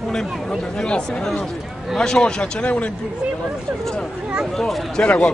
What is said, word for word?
Una in più, vabbè, di no. Ma Socia, ce n'è una in più. C'era qualcosa.